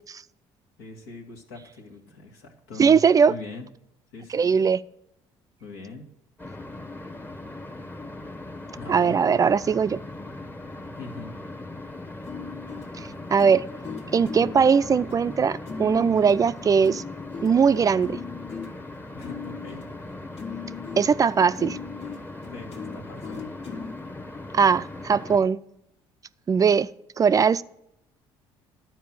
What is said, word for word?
Sí, sí, Gustav Klimt, Sí, ¿en exacto. Muy serio? bien. Sí, sí. Increíble. Muy bien. A A ver, ver. a ver, ahora sigo yo. Ujú. A ver, ¿en qué país se encuentra una muralla que es muy grande? Ok. Esa está fácil. Sí, esa está fácil. A, Japón. B, Corea del